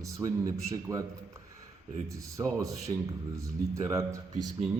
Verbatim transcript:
Słynny przykład, sos sięg z literat pismienniczych.